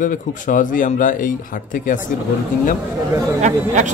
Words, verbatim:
খুব সহজেই আমরা এই হাট থেকে আজকে গরু কিনলাম।